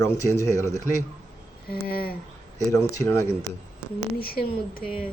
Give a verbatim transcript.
রং change হয়ে গেল দেখলি? হ্যাঁ, এই রং ছিল না কিন্তু ইংলিশের মধ্যে।